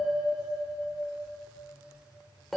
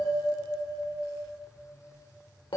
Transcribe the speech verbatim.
(no speech)